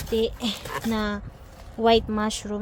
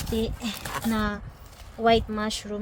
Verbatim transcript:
ते ना white mushroom